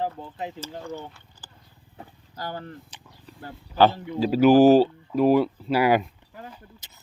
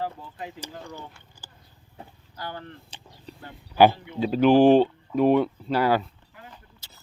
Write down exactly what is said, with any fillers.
บอกใกล้ถึงแล้วโรถ้ามันแบบเอาเดี๋ยวไปดูดูหน้ากัน